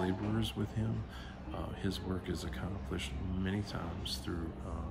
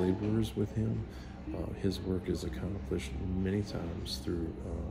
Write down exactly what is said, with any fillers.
laborers with him. Uh, his work is accomplished many times through uh,